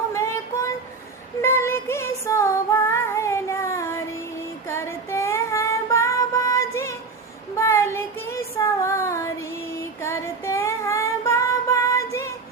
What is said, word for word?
में कुंडल की शोभा है न्यारी, करते हैं बाबा जी बैल की सवारी, करते हैं